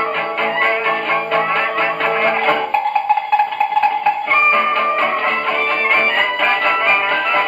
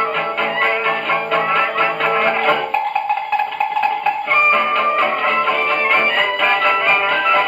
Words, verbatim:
(no speech)